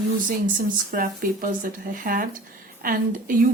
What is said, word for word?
using some scrap papers that I had, and you